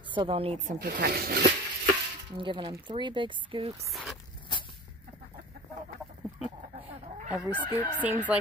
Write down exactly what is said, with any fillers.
so they'll need some protection. I'm giving them three big scoops. Every scoop seems like